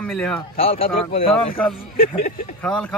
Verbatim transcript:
मिले हां खाल खाल खाल खाल